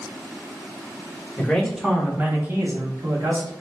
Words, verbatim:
The great charm of Manichaeism, to Augustine,